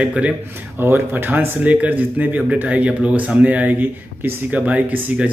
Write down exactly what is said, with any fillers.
करें और पठान से लेकर जितने भी अपडेट आएगी आप लोगों के सामने आएगी। किसी का भाई किसी का